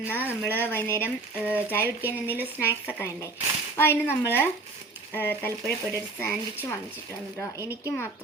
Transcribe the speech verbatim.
എന്നാൽ നമ്മൾ വൈകുന്നേരം ചായ കുടിക്കാൻ എന്തെങ്കിലും സ്നാക്സ് ഒക്കെ വേണ്ടേ. അപ്പോൾ അതിന് നമ്മൾ തലപ്പുഴ പോയിട്ട് ഒരു സാൻഡ്വിച്ച് വാങ്ങിച്ചിട്ട് വന്നു കേട്ടോ. എനിക്ക് മാത്രം